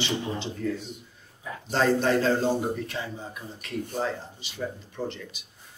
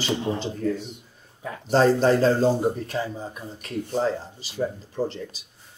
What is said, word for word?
point of view, they they no longer became a kind of key player that threatened the project.